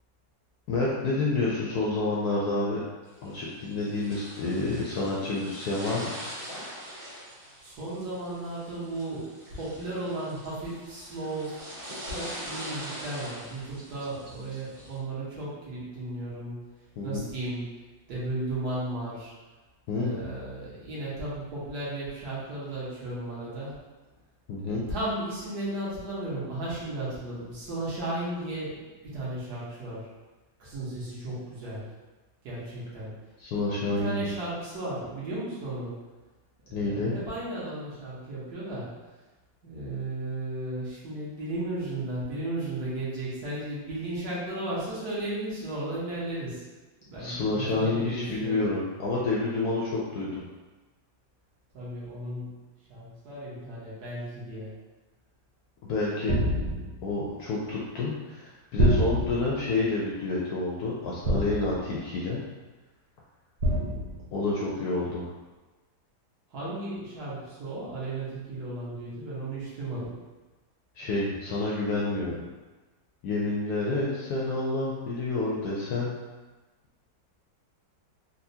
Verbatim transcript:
Mert, ne dinliyorsun son zamanlarda abi? Açıp dinlediğimiz eee, sanatçı, müzisyen var mı? Son zamanlarda bu popüler olan hafif slow pop müzikler var. YouTube'da öyle onları çok girip dinliyorum. Hı hı. Nasıl diyeyim? Devül Duman var. Ee, Hı Yine tabii popüler rap şarkıları da açıyorum arada. hı. Hı. Ee, tam isimlerini hatırlamıyorum. Aha şimdi hatırladım. Sıla Şahin diye bir tane şarkıcı var. Kızın sesi çok güzel. Gerçekten. Sıla Bir tane Şahin. şarkısı var. Biliyor musun onu? Ee, Neydi? Hep aynı adamla şarkı yapıyor da. Ee, şimdi dilin ucunda, dilin ucunda gelecek. Sen bildiğin şarkıları varsa söyleyebilirsin. Oradan ilerleriz. Ben Sıla Şahin'i söylerim diye hiç düşünüyorum. bilmiyorum. Ama Devri Duman'ı çok duydum. Tabii onun şarkısı var ya bir tane belki diye. Belki o çok tuttu. Bir de son dönem şeyle bir düeti oldu. Aslında Aleyna Tilki ile. O da çok iyi oldu. Hangi şarkısı o? Aleyna Tilki ile olan düeti. Ben onu hiç duymadım. Şey, sana güvenmiyorum. Yeminler etsen Allah biliyor desen.